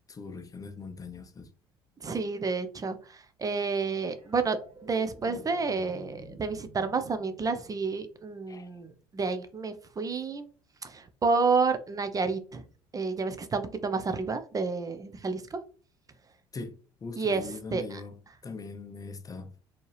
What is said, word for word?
sus regiones montañosas. Sí, de hecho. Eh, bueno, después de, de visitar Mazamitla, sí, mm, de ahí me fui por Nayarit. Eh, ya ves que está un poquito más arriba de, de Jalisco. Sí, Y justo ahí es donde este, yo también he estado.